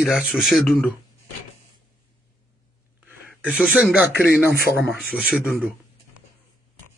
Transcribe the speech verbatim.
ida so se dundo e so se nga kree na forma so se dundo